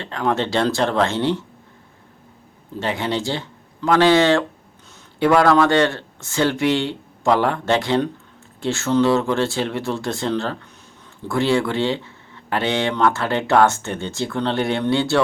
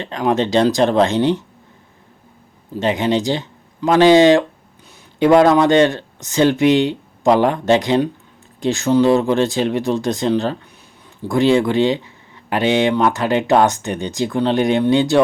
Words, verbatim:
আমাদের ড্যান্সার বাহিনী দেখেন, এই যে মানে এবার আমাদের সেলফি পালা। দেখেন কি সুন্দর করে সেলফি তুলতেছেন রা ঘুরিয়ে ঘুরিয়ে। আরে মাথাটা একটু আস্তে দে, চিকন আলীর এমনি যে